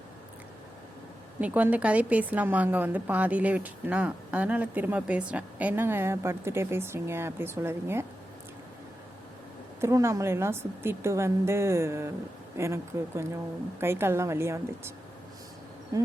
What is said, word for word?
இன்றைக்கி வந்து கதை பேசலாமா, அங்கே வந்து பாதியிலே விட்டுட்டுனா, அதனால் திரும்ப பேசுகிறேன். என்னங்க படுத்துகிட்டே பேசுகிறீங்க அப்படி சொல்லாதீங்க. திருவண்ணாமலையெல்லாம் சுற்றிட்டு வந்து எனக்கு கொஞ்சம் கை கால்லாம் வலியாக வந்துச்சு.